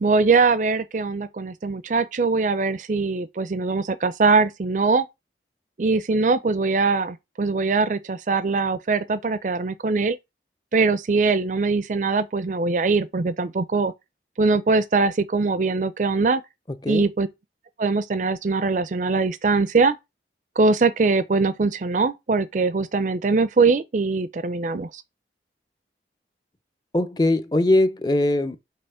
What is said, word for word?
Voy a ver qué onda con este muchacho, voy a ver si, pues, si nos vamos a casar, si no, y si no, pues voy a pues voy a rechazar la oferta para quedarme con él, pero si él no me dice nada, pues me voy a ir, porque tampoco, pues no puedo estar así como viendo qué onda, y Okey. pues podemos tener hasta una relación a la distancia, cosa que, pues, no funcionó, porque justamente me fui y terminamos. Okey. Oye, eh